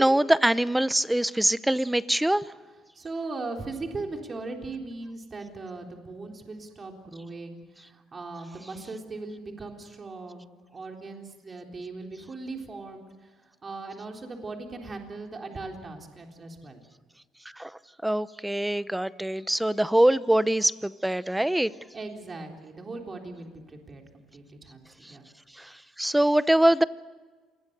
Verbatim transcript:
No, the animals is physically mature. So, uh, physical maturity means that the, the bones will stop growing, uh, the muscles they will become strong, organs uh, they will be fully formed, uh, and also the body can handle the adult task as, as well. Okay, got it. So the whole body is prepared, right? Exactly, the whole body will be prepared completely, Chansi. Yeah. So whatever the